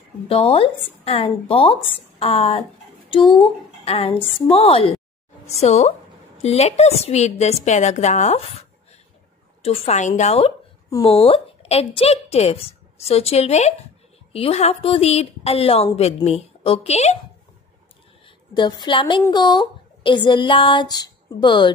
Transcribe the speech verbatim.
Dolls and box are two and small. So, let us read this paragraph to find out more adjectives. So, children, you have to read along with me, okay? The flamingo is a large bird.